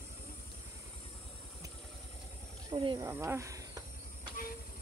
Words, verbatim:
ওরে বাবা